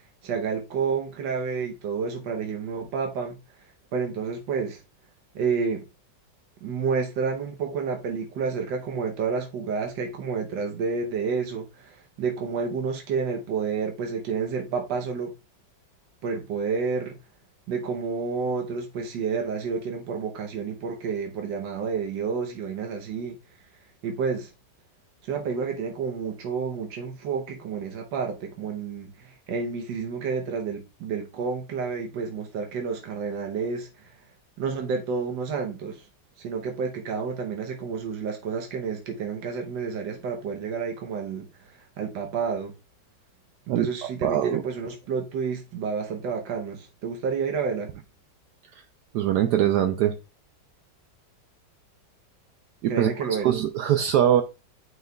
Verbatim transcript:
se haga el cónclave y todo eso para elegir un nuevo papa. Pero entonces pues eh, muestran un poco en la película acerca como de todas las jugadas que hay como detrás de, de eso, de cómo algunos quieren el poder, pues se quieren ser papás solo por el poder, de cómo otros pues sí de verdad sí lo quieren por vocación y porque por llamado de Dios y vainas así. Y pues es una película que tiene como mucho, mucho enfoque como en esa parte, como en el misticismo que hay detrás del, del cónclave y pues mostrar que los cardenales no son de todo unos santos, sino que pues que cada uno también hace como sus, las cosas que, que tengan que hacer necesarias para poder llegar ahí como al, al papado. Entonces eso sí también tiene pues unos plot twists bastante bacanos. ¿Te gustaría ir a verla? Pues suena interesante. Y pues Créeme que lo es. justo, justo ahora